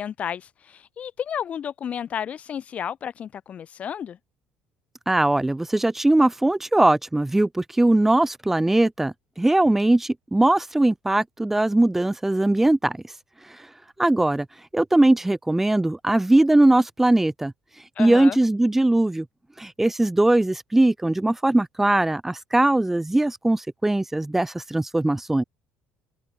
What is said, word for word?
ambientais. E tem algum documentário essencial para quem está começando? Ah, olha, você já tinha uma fonte ótima, viu? Porque o nosso planeta realmente mostra o impacto das mudanças ambientais. Agora, eu também te recomendo A Vida no Nosso Planeta e Aham. Antes do Dilúvio. Esses dois explicam de uma forma clara as causas e as consequências dessas transformações.